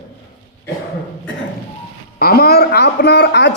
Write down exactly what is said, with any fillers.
আমার আপনার আজ